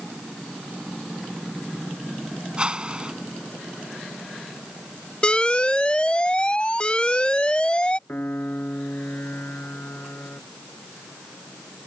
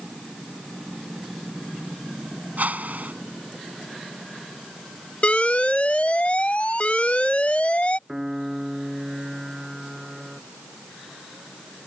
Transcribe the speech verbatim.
(no speech)